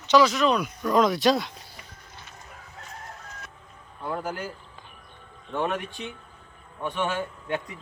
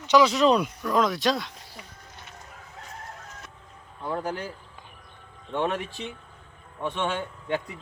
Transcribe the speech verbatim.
চলো সুজন রওনা দিচ্ছি। আমরা তাহলে রওনা দিচ্ছি অসহায় ব্যক্তি